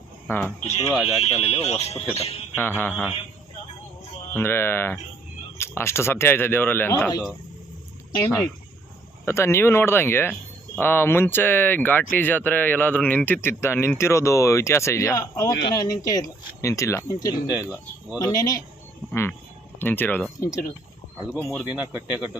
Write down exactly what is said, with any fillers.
ಹಾಂ, ಇಬ್ಬರು ಆ ಜಾಗದಲ್ಲಿ ಹೊಸ್ಪುರಿದ. ಹಾಂ ಹಾಂ ಹಾಂ ಅಂದರೆ ಅಷ್ಟು ಸತ್ಯ ಆಯ್ತು ದೇವರಲ್ಲಿ ಅಂತ. ಮತ್ತು ನೀವು ನೋಡ್ದಂಗೆ ಮುಂಚೆ ಘಾಟಿ ಜಾತ್ರೆ ಎಲ್ಲಾದರೂ ನಿಂತಿತ್ತ ನಿಂತಿರೋದು ಇತಿಹಾಸ ಇದೆಯಾ? ನಿಂತಿಲ್ಲ. ಹ್ಞೂ ನಿಂತಿರೋದು. ಅಲ್ಗೂ ಮೂರು ದಿನ ಕಟ್ಟೆ ಕಟ್ಟು